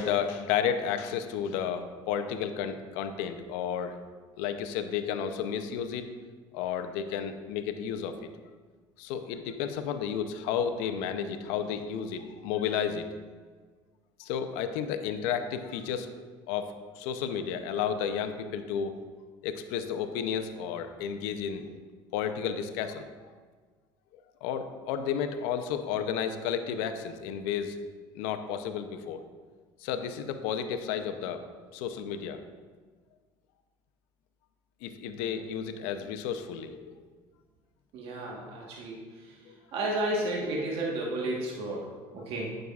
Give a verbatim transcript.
the direct access to the political con- content, or like you said, they can also misuse it, or they can make it use of it. So it depends upon the youths how they manage it, how they use it, mobilize it. So I think the interactive features of social media allow the young people to express the opinions or engage in political discussion, or or they might also organize collective actions in ways not possible before. So this is the positive side of the social media if, if they use it as resourcefully. Yeah, actually, as I said, it is a double-edged sword. Okay,